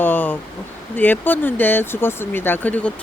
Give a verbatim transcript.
어, 예뻤는데 죽었습니다. 그리고